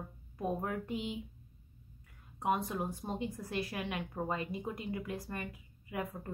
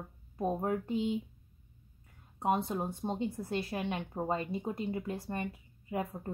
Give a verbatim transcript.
poverty, council on smoking cessation and provide nicotine replacement. Refer to